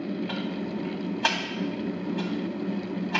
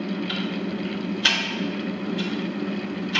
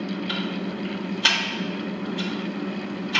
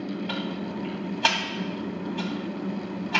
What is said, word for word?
(no speech)